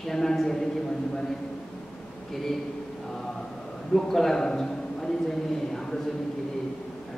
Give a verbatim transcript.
त्यहाँ मान्छेहरूले के भन्छ भने के अरे लोककला भन्छ अनि चाहिँ हाम्रो चाहिँ के अरे